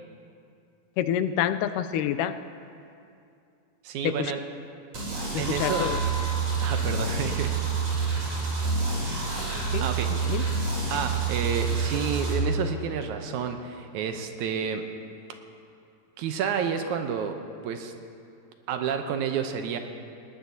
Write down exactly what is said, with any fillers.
que tienen tanta facilidad Sí, de, bueno, escuch- de en escuchar. eso ah, perdón. Ah, ¿Sí? okey. Dime. Ah, eh, sí, en eso sí tienes razón. Este, quizá ahí es cuando, pues, hablar con ellos sería